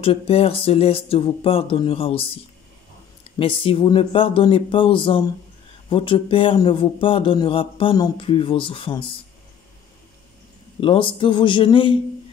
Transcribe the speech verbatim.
votre Père céleste vous pardonnera aussi. Mais si vous ne pardonnez pas aux hommes, votre Père ne vous pardonnera pas non plus vos offenses. Lorsque vous jeûnez,